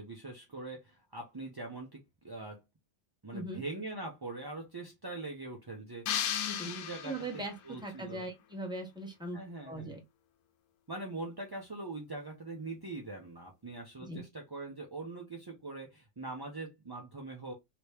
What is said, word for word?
বিশেষ করে আপনি যেমনটি আ মানে হু, হু। ভেঙে না পড়ে আরো চেষ্টায় লেগে ওঠেন যে এই কিভাবে জায়গাটাতে কি ব্যস্ত থাকা চলছিল যায়, কিভাবে আসলে শান্তি হ্যাঁ, হ্যাঁ, পাওয়া হ্যাঁ। যায়। মানে মনটাকে আসলে ওই জায়গাটাতে নিতেই দেন না। আপনি আসলে জি। চেষ্টা করেন যে অন্য কিছু করে নামাজের মাধ্যমে হোক